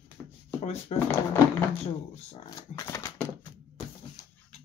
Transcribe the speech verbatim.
Holy Spirit, Holy Angels, sorry.